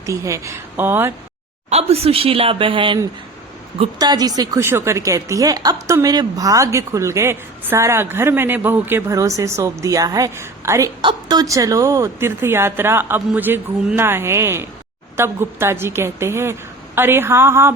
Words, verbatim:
है। और अब सुशीला बहन गुप्ता जी से खुश होकर कहती है, अब तो मेरे भाग्य खुल गए, सारा घर मैंने बहू के भरोसे सौंप दिया है। अरे अब तो चलो तीर्थ यात्रा, अब मुझे घूमना है। तब गुप्ता जी कहते हैं, अरे हाँ हाँ